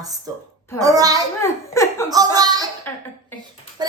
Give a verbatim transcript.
Pasto. Alright? Alright?